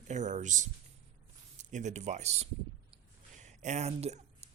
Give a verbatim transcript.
errors in the device. And